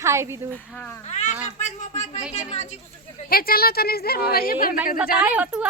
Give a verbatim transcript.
हाय विदु हां हां ह्याच्याला तर नाही मोबाईल बताय हो तू